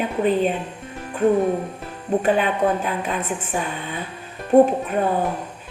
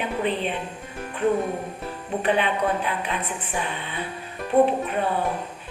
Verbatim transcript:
นักเรียนครูบุคลากรทางการศึกษาผู้ปกครอง